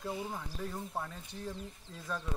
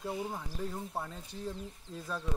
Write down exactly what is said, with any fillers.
डोक्यावरून हंडे घेऊन पाण्याची आम्ही ये जा करत